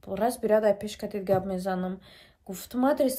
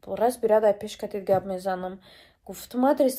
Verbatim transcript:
раз берет опять этот габмезаном. Гуфтум адрес